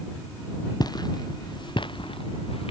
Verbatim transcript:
(no speech)